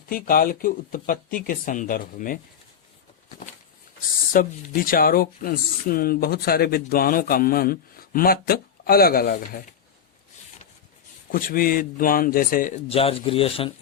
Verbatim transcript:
काल की उत्पत्ति के संदर्भ में सब विचारों, बहुत सारे विद्वानों का मन मत अलग अलग है। कुछ विद्वान जैसे जॉर्ज ग्रियर्सन